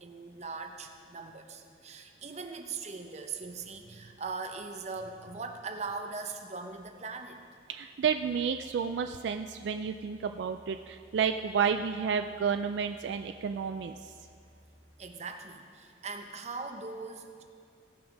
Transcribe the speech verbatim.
in large numbers, even with strangers, you see, uh, is um, what allowed us to dominate the planet. That makes so much sense when you think about it, like why we have governments and economies. Exactly. And how those